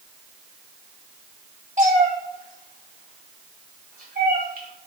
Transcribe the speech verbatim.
(no speech)